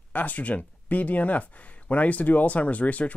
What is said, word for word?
estrogen, B D N F. When I used to do Alzheimer's research,